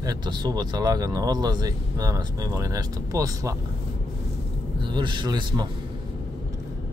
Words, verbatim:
Eto, subota lagano odlazi, danas smo imali nešto posla, završili smo